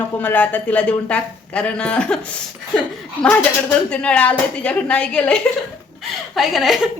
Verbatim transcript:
नको मला आता तिला देऊन टाक, कारण माझ्याकडे दोन तीन वेळा आलंय तिच्याकडे नाही गेलंय, आहे का नाही.